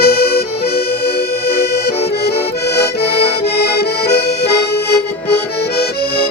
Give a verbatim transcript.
(no speech)